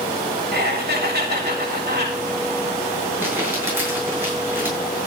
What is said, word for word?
(no speech)